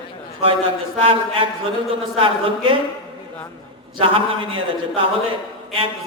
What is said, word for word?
শয়তানকে চার একজনের জন্য চারজনকে জাহান্নামে নিয়ে যাচ্ছে। তাহলে এক